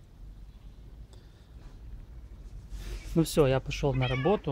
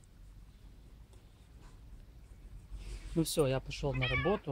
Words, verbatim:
Ну все, я пошел на работу.